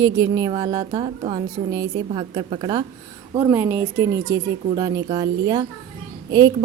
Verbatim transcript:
ये गिरने वाला था तो अंशु ने इसे भागकर पकड़ा और मैंने इसके नीचे से कूड़ा निकाल लिया। एक